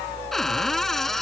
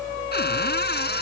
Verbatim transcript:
(no speech)